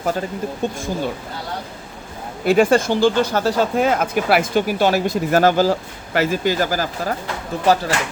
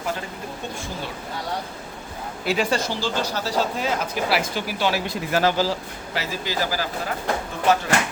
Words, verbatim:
পাতাটা কিন্তু খুব সুন্দর। এই ড্রেসের সৌন্দর্যের সাথে সাথে আজকে প্রাইসটাও কিন্তু অনেক বেশি রিজনেবল প্রাইসে পেয়ে যাবেন আপনারা। দুপাট্টাটা